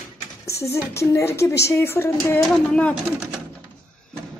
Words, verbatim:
Sizinkileri gibi şey fırın değil ama ne yapayım.